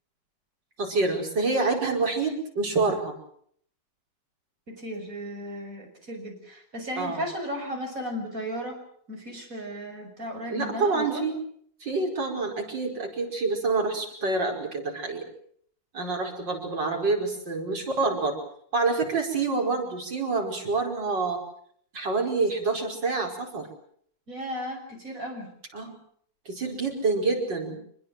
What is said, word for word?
قصيرة، بس هي عيبها الوحيد مشوارها. كتير كتير جدًا، بس يعني ما ينفعش آه. نروحها مثلًا بطيارة؟ ما فيش بتاع قريب لأ منها طبعًا مطار؟ في، في طبعًا أكيد، أكيد في، بس أنا ما رُحتش بالطيارة قبل كده الحقيقة، أنا رُحت برضه بالعربية بس مشوار برضه، وعلى فكرة سيوة برضه، سيوة مشوارها حوالي حداشر ساعة سفر. ياه! كتير أوي. آه، كتير جدًا، جدًا.